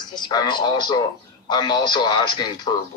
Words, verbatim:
I'm also, I'm also asking for